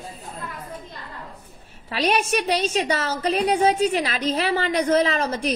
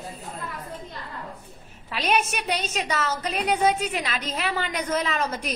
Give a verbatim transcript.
ဒါလေးကရှစ်သိန်းရှစ်သောင်းကလေးနဲ့ဆွဲကြည့်ချင်တာဒီဟဲမနဲ့ဆွဲလာတော့မသိ